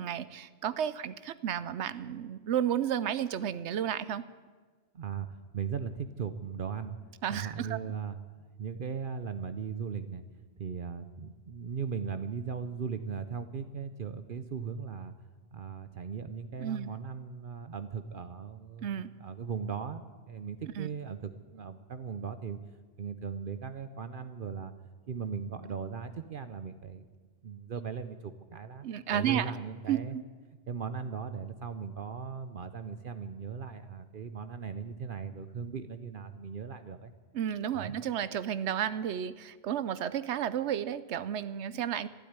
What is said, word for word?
Ngày có cái khoảnh khắc nào mà bạn luôn muốn giơ máy lên chụp hình để lưu lại không? À, mình rất là thích chụp đồ ăn, À. chẳng hạn như, a, những cái, a, lần mà đi du lịch này, thì, à, như mình là mình đi theo du lịch là theo cái cái chiều cái xu hướng là, à, trải nghiệm những cái Ừm. món ăn, a, ẩm thực ở Ừm. ở cái vùng đó. Thì mình thích Ừm. cái ẩm thực ở các vùng đó thì mình thường đến các cái quán ăn, rồi là khi mà mình gọi đồ ra trước khi ăn là mình phải, ừm, giơ máy lên mình chụp một cái đã, Ừm, để à, thế lưu hả? lại những cái cái món ăn đó để lần sau mình có mở ra mình xem mình nhớ lại, à, cái món ăn này nó như thế này, rồi hương vị nó như nào thì mình nhớ lại được ấy. Ừm, đúng rồi, Đấy. nói chung là chụp hình đồ ăn thì cũng là một sở thích khá là thú vị đấy, kiểu, mình, ờ, xem lại